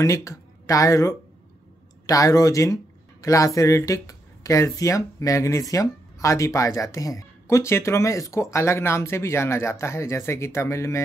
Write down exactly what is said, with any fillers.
Chronic टायरो tyrosine, क्लासेरेटिक, calcium, magnesium आदि पाए जाते हैं। कुछ क्षेत्रों में इसको अलग नाम से भी जाना जाता है, जैसे कि तमिल में